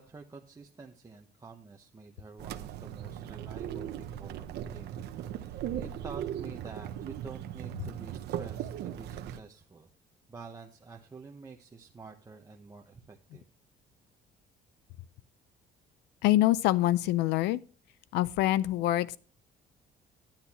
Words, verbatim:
But her consistency and calmness made her one of the most reliable people on the team. It taught me that you don't need to be stressed to be successful. Balance actually makes you smarter and more effective. I know someone similar, a friend who works